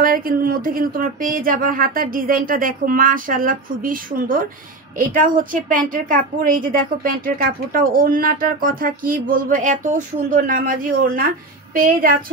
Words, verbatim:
কালারের কিন্তু মধ্যে কিন্তু তোমরা পেয়ে যাবে। হাতার ডিজাইনটা দেখো মাশাআল্লাহ খুবই সুন্দর। এটা হচ্ছে প্যান্টের কাপড়। এই যে দেখো প্যান্টের কাপড়টা, ওড়নাটার কথা কি বলবো, এত সুন্দর নামাজি ওড়না পেয়ে যাচ্ছ